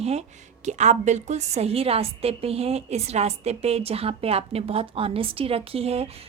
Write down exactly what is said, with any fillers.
हैं कि आप बिल्कुल सही रास्ते पे हैं, इस रास्ते पे जहाँ पे आपने बहुत ऑनेस्टी रखी है,